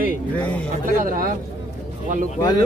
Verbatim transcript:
వాళ్ళు